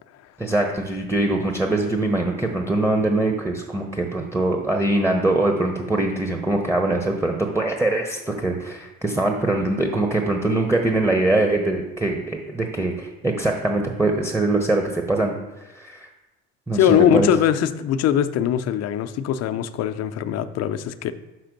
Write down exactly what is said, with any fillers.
Exacto, yo, yo digo, muchas veces yo me imagino que de pronto uno anda en médico y es como que de pronto adivinando o de pronto por intuición como que, ah, bueno, eso de pronto puede ser esto que, que está mal, pero no- como que de pronto nunca tienen la idea de, de que, de que exactamente puede ser lo, sea lo que esté pasando. No Sí, o, sé, me o muchas parece. veces, muchas veces tenemos el diagnóstico, sabemos cuál es la enfermedad, pero a veces que